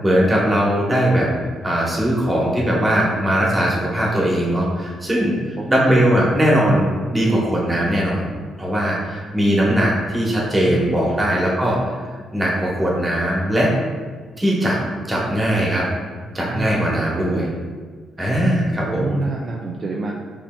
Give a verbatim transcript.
เหมือนกับเราได้แบบ อ่า ซื้อของที่แบบว่ามารักษาสุขภาพตัวเองเนาะ ซึ่งดัมบ์เบลอะแน่นอนดีกว่าขวดน้ำแน่นอน เพราะว่ามีน้ำหนักที่ชัดเจนบอกได้ แล้วก็หนักกว่าขวดน้ำ และที่จับ จับง่ายครับ จับง่ายกว่าน้ำด้วย อา ครับผอืม ม น่า น่าสนใจมาก